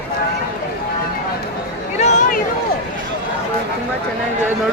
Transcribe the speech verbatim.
ತುಂಬ ಚೆನ್ನಾಗಿದೆ ನೋಡಿ.